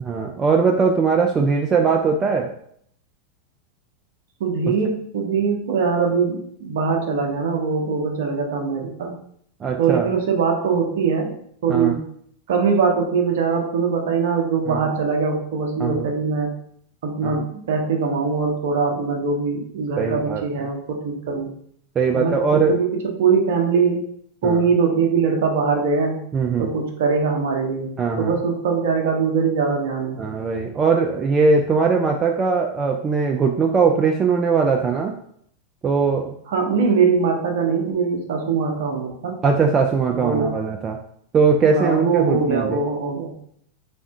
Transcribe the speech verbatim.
हाँ, और बताओ, तुम्हारा सुधीर से बात होता है? उस सुधीर सुधीर को यार अभी बाहर चला गया ना, वो तो वो चला गया था अमेरिका। तो अच्छा। लेकिन उससे बात तो होती है थोड़ी, हाँ कम ही बात होती है। बेचारा, अब तुम्हें पता ही ना, जो हाँ बाहर चला गया उसको बस ये होता है हाँ कि मैं अपना हाँ। पैसे कमाऊं और थोड़ा अपना जो भी घर सही का पीछे बात है। है उसको ठीक करूं। सही है बात ना, है। और क्योंकि पीछे पूरी फैमिली को हाँ। उम्मीद होती है कि लड़का बाहर गया है हम्म तो हम्म। कुछ करेगा हमारे लिए। हाँ तो हाँ बस उसका बेचारे का उधर ही ज्यादा ध्यान है। हाँ भाई। और ये तुम्हारे माता का अपने घुटनों का ऑपरेशन होने वाला था ना? तो हाँ, नहीं मेरी माता का नहीं, मेरी सासू माँ का होना था। अच्छा, सासू माँ का तो होने वाला था। तो कैसे हाँ हैं वो उनके हो घुटने गया, अभी? वो हो गया।